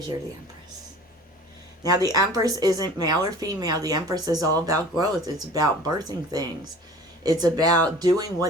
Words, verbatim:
You're the Empress. Now, the Empress isn't male or female. The Empress is all about growth. It's about birthing things. It's about doing what